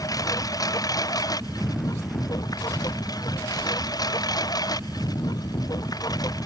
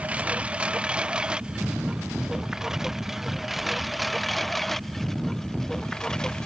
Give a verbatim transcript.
(no speech)